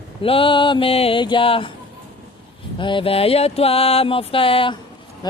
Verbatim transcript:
l'Oméga. Réveille-toi mon frère,